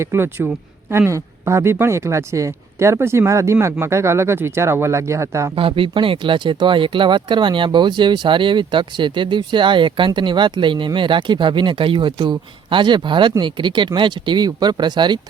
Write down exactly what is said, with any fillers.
એકલો છું અને ભાભી પણ એકલા છે। ત્યાર પછી મારા દિમાગમાં કંઈક અલગ જ વિચાર આવવા લાગ્યા હતા। ભાભી પણ એકલા છે તો આ એકલા વાત કરવાની આ બહુ જ એવી સારી એવી તક છે। તે દિવસે આ એકાંતની વાત લઈને મેં રાખી ભાભીને કહ્યું હતું આજે ભારતની ક્રિકેટ મેચ ટીવી ઉપર પ્રસારિત